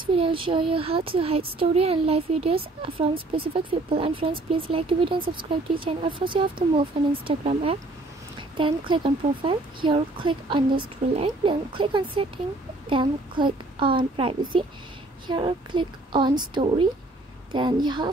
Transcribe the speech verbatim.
This video will show you how to hide story and live videos from specific people. And friends, please like the video and subscribe to the channel. First, you have to move an Instagram app. Then click on profile. Here, click on the scroll line. Then click on setting. Then click on privacy. Here, click on story. Then you have